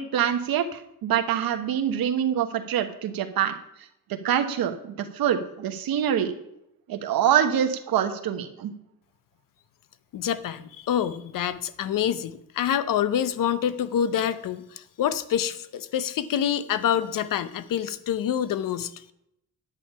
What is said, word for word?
plans yet, but I have been dreaming of a trip to Japan. The culture, the food, the scenery, it all just calls to me. Japan. Oh, that's amazing. I have always wanted to go there too. What spec- specifically about Japan appeals to you the most?